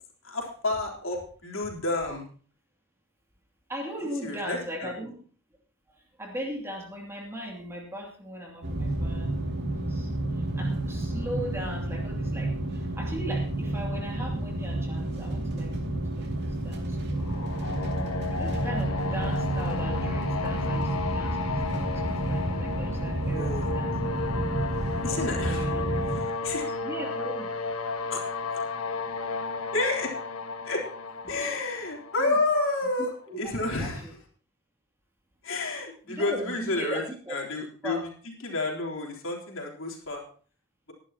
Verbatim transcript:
Upper upload them. I don't It's know serious. dance. Like I don't, I barely dance, but in my mind, in my bathroom when I'm having my bath, and slow dance, like all this, like actually, like if I when I have Wendy and chance, I want to like do like this dance too. You know the kind of dance style that this dancer used to dance in his twenties, like like those like aerobic dancing. Listen, Yes, so it's not because the way you said the right thing now, they they'll be thinking that no, it's something that goes far. But